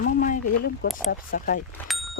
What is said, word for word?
มาใหม่ก็อย่าลืมกด ซับสไครบ์